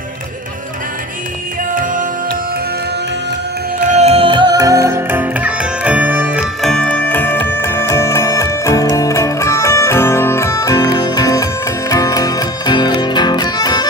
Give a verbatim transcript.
(no speech)